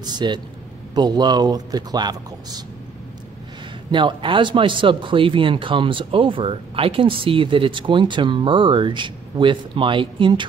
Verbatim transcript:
sit below the clavicles. Now, as my subclavian comes over, I can see that it's going to merge with my internal